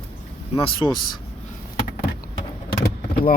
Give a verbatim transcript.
насос